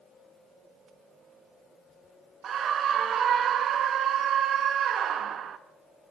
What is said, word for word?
(no speech)